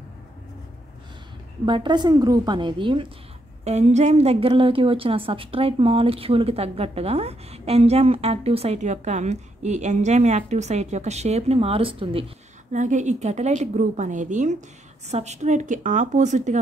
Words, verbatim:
బట్రసింగ్ group అనేది enzyme దగ్గరలోకి వచ్చిన substrate మాలిక్యూల్కి తగ్గట్టుగా ఎంజైమ్ యాక్టివ్ సైట్ యొక్క ఈ ఎంజైమ్ యాక్టివ్ సైట్ యొక్క షేప్ని మారుస్తుంది. అలాగే ఈ కెటలైటిక్ గ్రూప్ అనేది సబ్స్ట్రేట్కి ఆపోజిట్గా